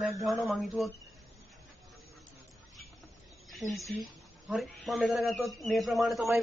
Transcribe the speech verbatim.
ගහනවා මං හිතුවොත් එන්සි හරි මම මෙතන ගත්තොත් මේ ප්‍රමාණය තමයි